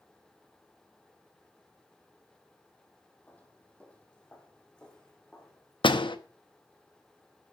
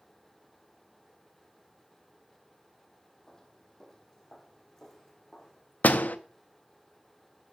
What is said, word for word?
(no speech)